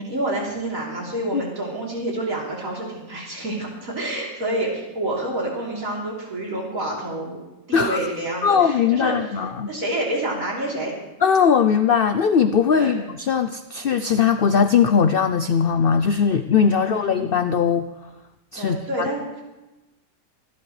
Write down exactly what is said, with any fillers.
因为我在新西兰嘛，所以我们总共其实也就两个超市品牌这个样子，所以我和我的供应商都处于一种寡头地位这个样子。哦，明白了。那谁也别想拿捏谁。嗯，我明白。那你不会有像去其他国家进口这样的情况吗？就是因为你知道肉类一般都是。嗯，对，但